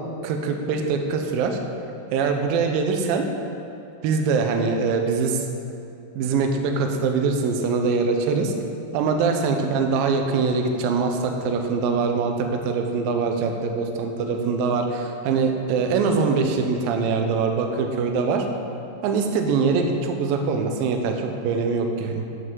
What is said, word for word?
kırk kırk beş dakika sürer. Eğer buraya gelirsen biz de hani e, biziz bizim ekibe katılabilirsin, sana da yer açarız. Ama dersen ki ben daha yakın yere gideceğim. Maslak tarafında var, Maltepe tarafında var, Caddebostan tarafında var. Hani e, en az on beş yirmi tane yerde var, Bakırköy'de var. Hani istediğin yere git, çok uzak olmasın yeter, çok bir önemi yok yani.